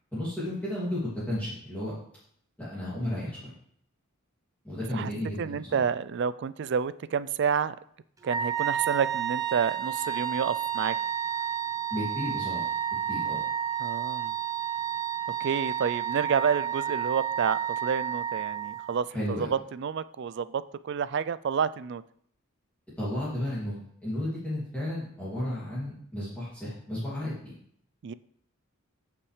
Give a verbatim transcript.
في نُص اليوم كده ممكن كنت أتنشن، اللي هو لأ أنا هاقوم أريّح شوية، وده بس كان بيضايقني حسيت إن جدًا بصراحة. أنت لو كنت زوّدت كام ساعة كان هيكون أحسن لك من إن أنت نُص اليوم يُقف معاك؟ بكتير بصراحة، بكتير آه. آه. أوكي، طيب نرجع بقى للجزء اللي هو بتاع تطليع النوتة، يعني خلاص أنت حلو أوي. ضبطت نومك وضبطت كل حاجة، طلّعت النوتة. طلّعت بقى النوتة، النوتة دي كانت فعلًا عبارة عن مصباح سحري، مصباح علاء الدين. ي